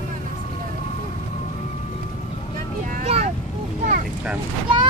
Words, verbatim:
Ikan ya. Ikan.